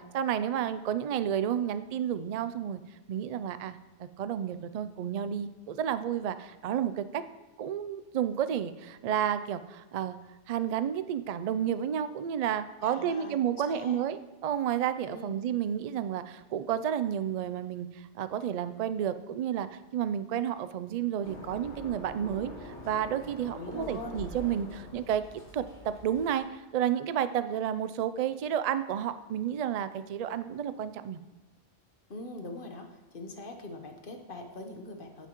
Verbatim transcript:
Sau này nếu mà có những ngày lười, đúng không? Nhắn tin rủ nhau xong rồi mình nghĩ rằng là, à, ờ, có đồng nghiệp rồi thôi, cùng nhau đi cũng rất là vui và đó là một cái cách cũng dùng có thể là, kiểu, ờ, hàn gắn cái tình cảm đồng nghiệp với nhau, cũng như là có thêm những cái mối quan hệ mới. Ờ, ngoài ra thì ở phòng gym mình nghĩ rằng là cũng có rất là nhiều người mà mình, ờ, có thể làm quen được, cũng như là khi mà mình quen họ ở phòng gym rồi thì có những cái người bạn mới và đôi khi thì họ cũng có thể chỉ cho mình những cái kỹ thuật tập đúng này, rồi là những cái bài tập, rồi là một số cái chế độ ăn của họ. Mình nghĩ rằng là cái chế độ ăn cũng rất là quan trọng nhỉ? Ừm, đúng rồi đó, chính xác khi mà bạn kết bạn với những người bạn ở